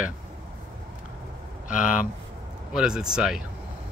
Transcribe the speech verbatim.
Um, what does it say?